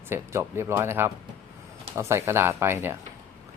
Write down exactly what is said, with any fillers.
เสร็จจบเรียบร้อยนะครับเราใส่กระดาษไปเนี่ย